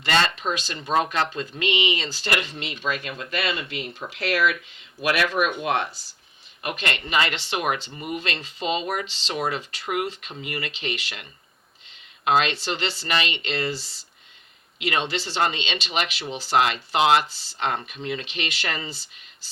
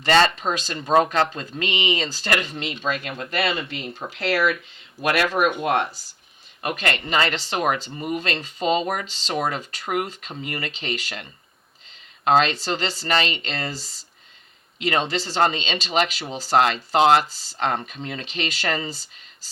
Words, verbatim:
that person broke up with me instead of me breaking up with them and being prepared, whatever it was. Okay, Knight of Swords, moving forward, Sword of Truth, communication. All right, so this Knight is, you know, this is on the intellectual side, thoughts, um, communications.